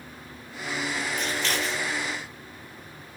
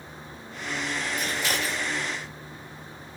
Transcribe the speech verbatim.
(no speech)